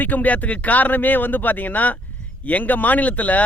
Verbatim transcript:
முடியாததுக்கு காரணமே வந்து பார்த்தீங்கன்னா எங்கள் மாநிலத்தில்